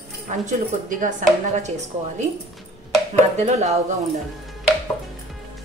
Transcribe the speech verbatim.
అంచులు కొద్దిగా సన్నగా చేసుకోవాలి, మధ్యలో లావుగా ఉండాలి.